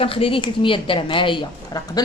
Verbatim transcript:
كنخلي ليه ثلاثمية درهم. ها هي راه قبل